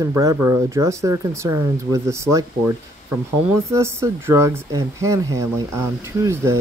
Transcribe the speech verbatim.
and Brattleboro addressed their concerns with the Select Board from homelessness to drugs and panhandling on Tuesday.